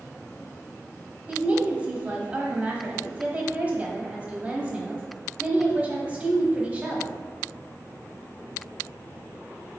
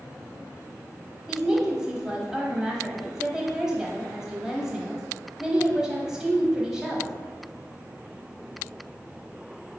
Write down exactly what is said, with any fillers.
These naked sea slugs are hermaphrodites, yet they pair together, as do land snails, many of which have extremely pretty shells.